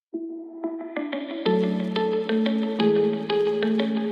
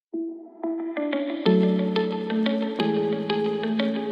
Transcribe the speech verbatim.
(no speech)